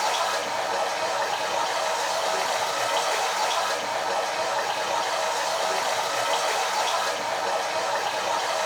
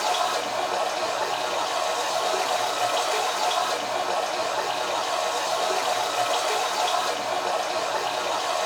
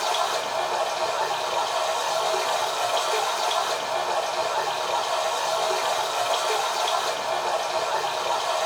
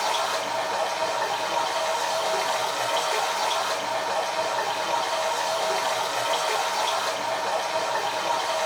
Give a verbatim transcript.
(no speech)